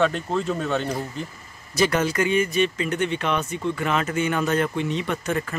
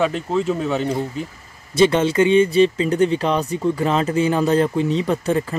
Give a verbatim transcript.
ਸਾਡੀ ਕੋਈ ਜ਼ਿੰਮੇਵਾਰੀ ਨਹੀਂ ਹੋਊਗੀ। ਜੇ ਗੱਲ ਕਰੀਏ ਜੇ ਪਿੰਡ ਦੇ ਵਿਕਾਸ ਦੀ ਕੋਈ ਗ੍ਰਾਂਟ ਦੇਣ ਆਉਂਦਾ ਜਾਂ ਕੋਈ ਨੀਂਹ ਪੱਥਰ ਰੱਖਣ